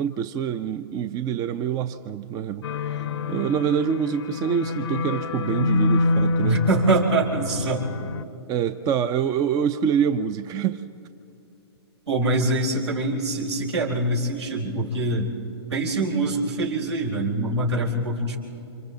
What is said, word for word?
Quando pessoa em, em vida, ele era meio lascado, na real. Eu, na verdade, eu não consigo pensar em nenhum escritor que era, tipo, bem de vida, de fato, né? É, tá, eu, eu, eu escolheria música. Pô, mas aí você também se, se quebra nesse sentido, porque pense em um músico feliz aí, velho. Uma, uma tarefa um pouco difícil.